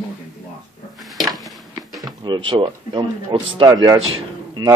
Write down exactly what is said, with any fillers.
Trzeba ją odstawiać na